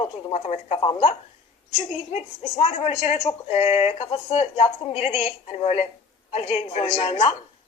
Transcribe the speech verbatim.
oturdu matematik kafamda. Çünkü Hikmet İsmail de böyle şeylere çok e, kafası yatkın biri değil. Hani böyle Ali Cengiz oyunlarına.